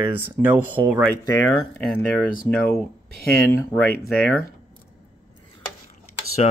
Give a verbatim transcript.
There's no hole right there, and there is no pin right there. So